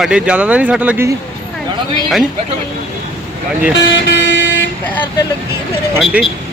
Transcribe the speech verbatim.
ਤੁਹਾਡੇ ਜ਼ਿਆਦਾ ਤਾਂ ਨਹੀਂ ਸੱਟ ਲੱਗੀ ਜੀ? ਹਾਂਜੀ ਹਾਂਜੀ ਪੈਰ ਤੇ ਲੱਗੀ ਮੇਰੇ। ਆਂਟੀ